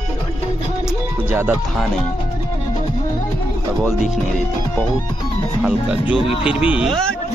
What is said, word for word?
कुछ ज़्यादा था नहीं, बॉल दिख नहीं रही थी, बहुत हल्का जो भी, फिर भी